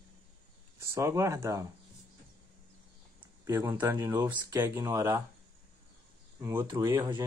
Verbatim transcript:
Só aguardar. Perguntando de novo se quer ignorar um outro erro. A gente